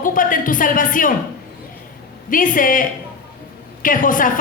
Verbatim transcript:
Ocúpate en tu salvación. Dice que Josafat